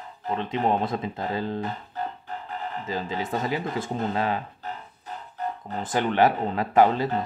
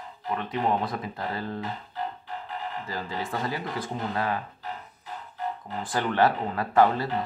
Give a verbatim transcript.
Por último vamos a pintar el de donde él está saliendo, que es como una como un celular o una tablet, no